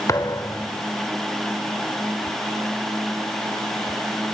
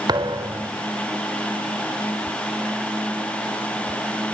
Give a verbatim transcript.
(no speech)